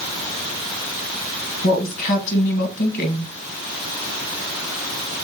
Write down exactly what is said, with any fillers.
What was Captain Nemo thinking?